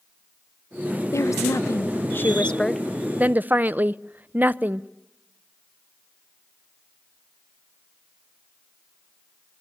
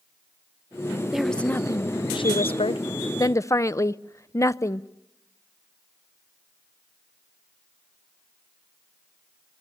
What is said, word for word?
There was nothing, she whispered. Then defiantly, nothing.